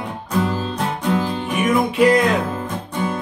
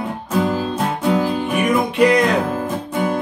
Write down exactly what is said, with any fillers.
You don't care